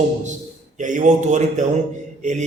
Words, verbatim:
somos. E aí o autor, então, ele